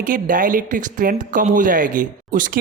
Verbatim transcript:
कि dielectric strength कम हो जाएगी। उसकी